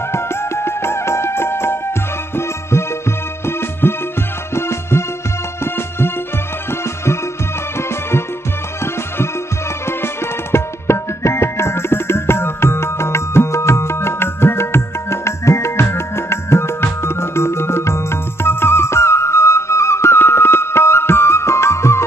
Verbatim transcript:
(no speech)